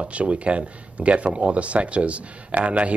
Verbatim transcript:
much we can get from all the sectors. And uh, he